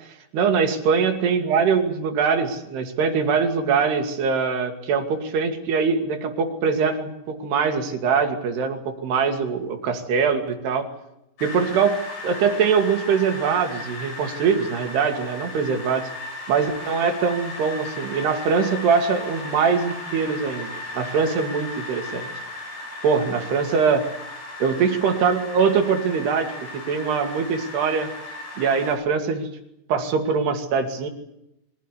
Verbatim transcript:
Não, na Espanha tem vários lugares, na Espanha tem vários lugares uh, que é um pouco diferente, porque aí daqui a pouco preserva um pouco mais a cidade, preserva um pouco mais o, o castelo e tal. Porque Portugal até tem alguns preservados e reconstruídos, na realidade, né? Não preservados, mas não é tão bom assim. E na França tu acha os mais inteiros ainda. Na França é muito interessante. Pô, na França eu tenho que te contar outra oportunidade, porque tem uma muita história. E aí na França a gente passou por uma cidadezinha